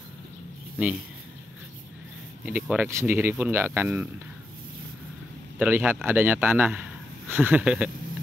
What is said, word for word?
Nih, ini dikorek sendiri pun nggak akan terlihat adanya tanah.